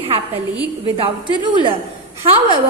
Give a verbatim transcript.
happily without a ruler. However,